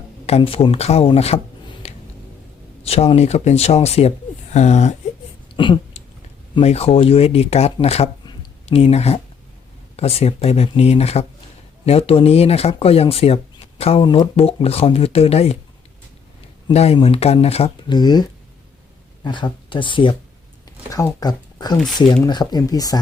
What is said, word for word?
กันฝุ่นเข้านะครับช่องนี้ก็เป็นช่องเสียบไมโคร ยู เอส บี card นะครับนี่นะฮะก็เสียบไปแบบนี้นะครับแล้วตัวนี้นะครับก็ยังเสียบเข้าโน้ตบุ๊กหรือคอมพิวเตอร์ได้อีกได้เหมือนกันนะครับหรือนะครับจะเสียบเข้ากับเครื่องเสียงนะครับ เอ็ม พี สาม